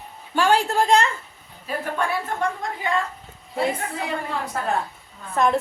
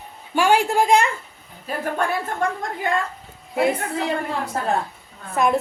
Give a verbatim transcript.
मामा इथं बघा त्यांचं पर्यंत बंद कर घ्या. हे सगळा साडू